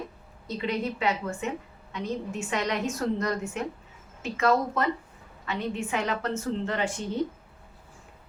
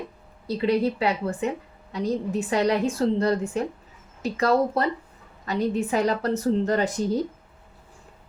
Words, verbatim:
इकडेही पॅक बसेल आणि दिसायलाही सुंदर दिसेल, टिकाऊ पण आणि दिसायला पण सुंदर अशी ही